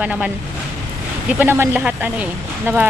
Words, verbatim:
pa naman, di pa naman lahat ano eh, na